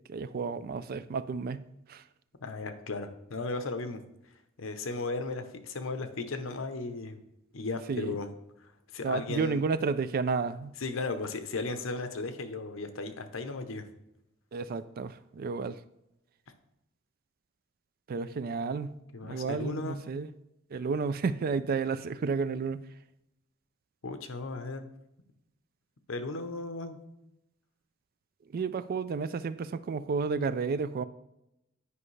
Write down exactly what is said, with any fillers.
que haya jugado más, no sé, más de un mes. Ah, ya, claro. No, me pasa lo mismo. Eh, sé moverme las fi- sé mover las fichas nomás y, y ya, Sí, pero si o sea, yo ninguna alguien... estrategia, nada. Sí, claro, pues si, si alguien sabe una estrategia, yo y hasta ahí, hasta ahí no me llegué. Exacto, igual. Pero es genial, ¿Qué más? El igual, no uno, sé. El uno, ahí está ya la segura con el uno. pucha, vamos a ver. El uno, Y para juegos de mesa siempre son como juegos de carrera, juegos